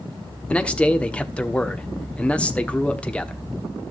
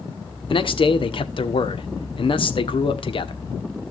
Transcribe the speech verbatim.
The next day they kept their word, and thus they grew up together.